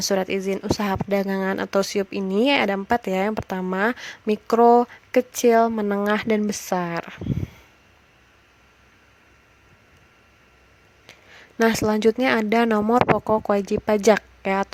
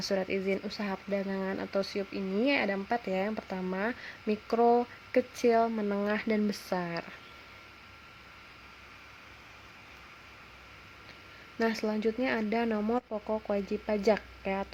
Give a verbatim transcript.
Surat izin usaha perdagangan atau S I U P ini ada empat ya. Yang pertama, mikro, kecil, menengah, dan besar. Nah, selanjutnya ada nomor pokok wajib pajak ya, atau